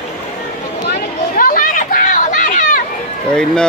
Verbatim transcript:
Let it go, let it! There ain't no